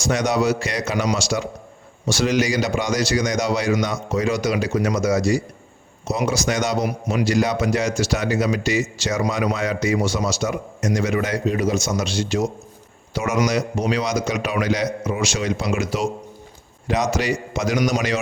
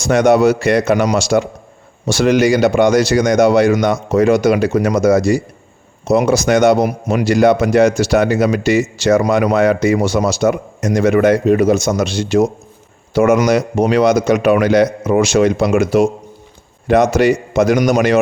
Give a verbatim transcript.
നേതാവ് കെ കണ്ണം മാസ്റ്റർ, മുസ്ലിം ലീഗിൻ്റെ പ്രാദേശിക നേതാവായിരുന്ന കൊയിലോത്തുകണ്ടി കുഞ്ഞമ്മദ് ഹാജി, കോൺഗ്രസ് നേതാവും മുൻ ജില്ലാ പഞ്ചായത്ത് സ്റ്റാൻഡിംഗ് കമ്മിറ്റി ചെയർമാനുമായ ടി മൂസ മാസ്റ്റർ എന്നിവരുടെ വീടുകൾ സന്ദർശിച്ചു. തുടർന്ന് ഭൂമിവാതുക്കൽ ടൗണിലെ റോഡ് ഷോയിൽ പങ്കെടുത്തു. രാത്രി പതിനൊന്ന് മണിയോടെ